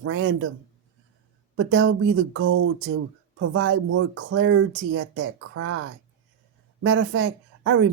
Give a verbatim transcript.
random. But that would be the goal, to provide more clarity at that cry. Matter of fact, I remember